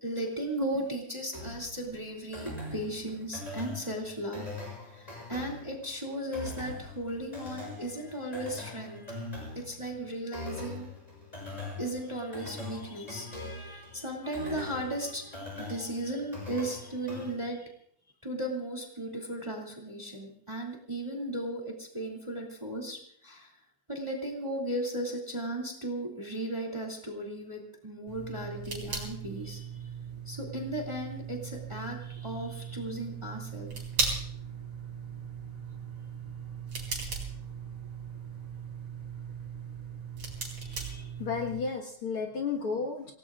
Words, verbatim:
Letting go teaches us the bravery, patience, and self love. And it shows us that holding on isn't always strength. It's like realizing isn't always weakness. Sometimes the hardest decision is to let to the most beautiful transformation. And even though it's painful at first, but letting go gives us a chance to rewrite our story with more clarity and peace. So, in the end, it's an act of choosing ourselves. Well, yes, letting go